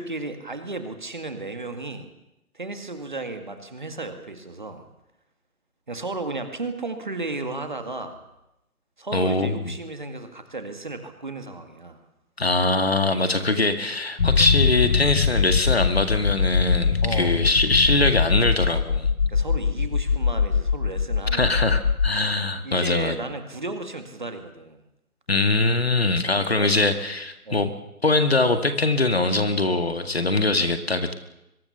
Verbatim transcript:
끼리 아예 못 치는 네 명이 테니스 구장이 마침 회사 옆에 있어서 그냥 서로 그냥 핑퐁 플레이로 하다가 서로 오. 이제 욕심이 생겨서 각자 레슨을 받고 있는 상황이야. 아, 맞아. 그게 확실히 테니스는 레슨을 안 받으면은 어. 그 시, 실력이 안 늘더라고. 그러니까 서로 이기고 싶은 마음에 이제 서로 레슨을 하는 거야. 이게 맞아, 맞아. 나는 구력으로 치면 두 달이거든. 음, 아, 그럼 이제 어. 뭐 포핸드하고 백핸드는 어느 정도 이제 넘겨지겠다. 그